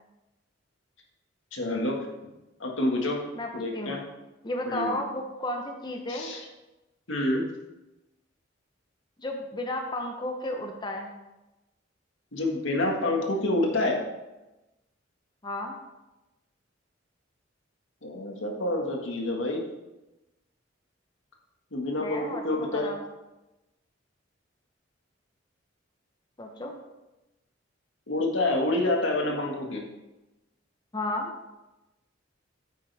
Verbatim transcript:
चलो, अब तुम पूछो। मैं पूछती देखते हैं। हूँ, ये हम्म। बताओ वो कौन सी चीज है हम्म। जो बिना पंखों के उड़ता है। जो बिना पंखों के उड़ता है। हाँ। ऐसा कौन सा चीज है भाई, जो बिना है पंखों के बहुत उड़ता है। खतरनाक। सोचो। उड़ता है, उड़ ही जाता है बिना पंखों के। हाँ।